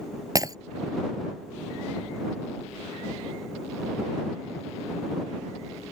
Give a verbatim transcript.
(no speech)